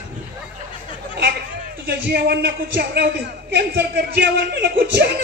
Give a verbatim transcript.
तुझं जेवण नको छान राहू दे कॅन्सर कर जेवण नको छान